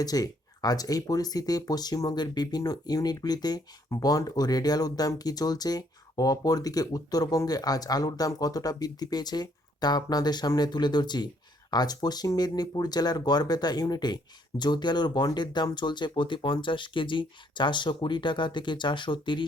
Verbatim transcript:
হয়েছে। আজ এই পরিস্থিতিতে পশ্চিমবঙ্গের বিভিন্ন ইউনিটগুলিতে বন্ড ও রেডিয়ালের দাম কী চলছে ও অপরদিকে উত্তরবঙ্গে আজ আলুর দাম কতটা বৃদ্ধি পেয়েছে তা আপনাদের সামনে তুলে ধরছি। আজ পশ্চিম মেদিনীপুর জেলার গড়বেতা ইউনিটে জ্যোতি আলুর বন্ডের দাম চলছে প্রতি পঞ্চাশ কেজি চারশো কুড়ি টাকা থেকে চারশো তিরিশ